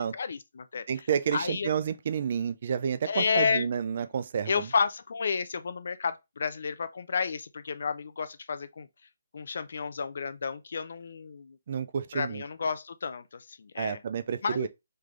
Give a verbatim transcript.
caríssimo até. Tem que ser aquele Aí eu champignonzinho pequenininho, que já vem até cortadinho É, na na conserva, eu né. faço com esse, eu vou no mercado brasileiro pra comprar esse, porque meu amigo gosta de fazer com com champignonzão grandão que eu não Não curtiu pra mim eu muito. não gosto tanto, assim, É, é. também Mas prefiro e